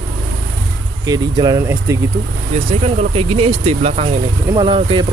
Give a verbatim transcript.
kayak di jalanan S T gitu. Biasanya kan kalau kayak gini S T belakang ini, ini malah kayak